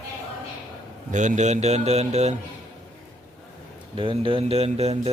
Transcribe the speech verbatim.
เดินเดินเดินเดินเดินเดินเดินเดินเดิน